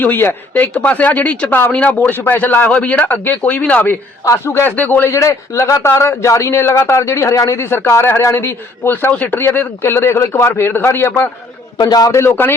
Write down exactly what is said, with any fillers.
ਹੋਈ ਹੈ ਤੇ ਇੱਕ ਪਾਸੇ ਆ ਜਿਹੜੀ ਚੇਤਾਵਨੀ ਨਾਲ ਬੋਰਡ ਸਪੈਸ਼ਲ ਲਾਇਆ ਹੋਇਆ ਵੀ ਜਿਹੜਾ ਅੱਗੇ ਕੋਈ ਵੀ ਨਾ ਆਵੇ। ਆਸੂ ਗੈਸ ਦੇ ਗੋਲੇ ਜਿਹੜੇ ਲਗਾਤਾਰ ਜਾਰੀ ਨੇ, ਲਗਾਤਾਰ ਜਿਹੜੀ ਹਰਿਆਣੇ ਦੀ ਸਰਕਾਰ ਹੈ, ਹਰਿਆਣੇ ਦੀ ਪੁਲਿਸ ਹੈ ਉਹ ਸਿੱਟ ਰਹੀ ਹੈ। ਤੇ ਕਿੱਲ ਦੇਖ ਲਓ ਇੱਕ ਵਾਰ ਫੇਰ ਦਿਖਾ ਦਈਏ ਆਪਾਂ, ਪੰਜਾਬ ਦੇ ਲੋਕਾਂ ਨੇ